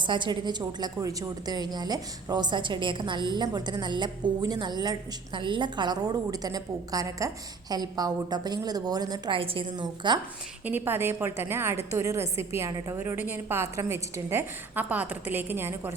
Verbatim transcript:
റോസാ ചെടീൻ്റെ ചുവട്ടിലൊക്കെ ഒഴിച്ചു കൊടുത്തു കഴിഞ്ഞാൽ റോസാ ചെടിയൊക്കെ നല്ല പോലെ തന്നെ നല്ല പൂവിന് നല്ല നല്ല കളറോട് കൂടി തന്നെ പൂക്കാനൊക്കെ ഹെൽപ്പ് ആവും കേട്ടോ. അപ്പോൾ നിങ്ങൾ ഇതുപോലെ ഒന്ന് ട്രൈ ചെയ്ത് നോക്കുക. ഇനിയിപ്പോൾ അതേപോലെ തന്നെ അടുത്തൊരു റെസിപ്പിയാണ് കേട്ടോ. അവരോട് ഞാൻ പാത്രം വെച്ചിട്ടുണ്ട്. ആ പാത്രത്തിലേക്ക് ഞാൻ കുറച്ച്